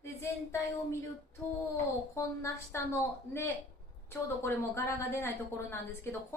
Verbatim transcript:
で全体を見るとこんな下のね、ちょうどこれも柄が出ないところなんですけど、